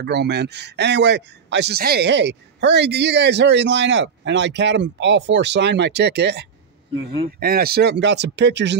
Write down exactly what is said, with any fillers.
a grown man. Anyway, I says, hey, hey, hurry, you guys hurry and line up. And I had them all four sign my ticket. Mm-hmm. And I stood up and got some pictures. And